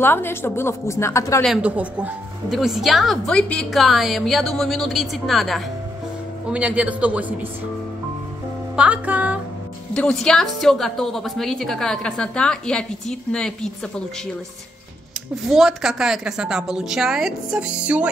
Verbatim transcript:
Главное, чтобы было вкусно. Отправляем в духовку. Друзья, выпекаем. Я думаю, минут тридцать надо. У меня где-то сто восемьдесят. Пока! Друзья, все готово. Посмотрите, какая красота и аппетитная пицца получилась. Вот какая красота получается. Все.